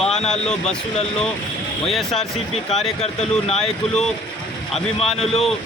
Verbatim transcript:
వాహనాల్లో బస్సులలో వైఎస్ఆర్సీపీ కార్యకర్తలు నాయకులు అభిమానులు